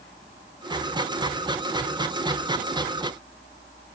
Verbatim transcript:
(no speech)